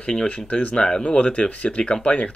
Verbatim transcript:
я не очень-то и знаю. Ну, вот эти все три компании,